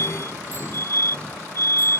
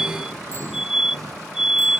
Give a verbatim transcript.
(no speech)